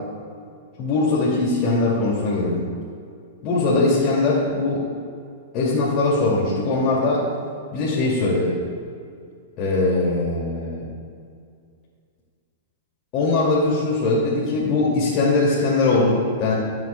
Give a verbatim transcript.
Şu Bursa'daki İskender konusuna gelelim. Bursa'da İskender bu esnaflara sormuştuk. Onlar da bize şeyi söyledi. Ee, onlar da bize şunu söyledi. Dedi ki bu İskender İskender oldu. Ben